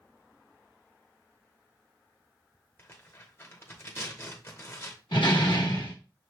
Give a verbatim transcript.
(no speech)